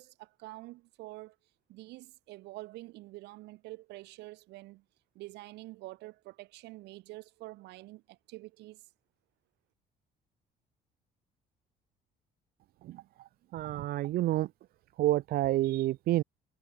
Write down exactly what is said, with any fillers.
account for these evolving environmental pressures when designing water protection measures for mining activities? Uh, you know what I mean?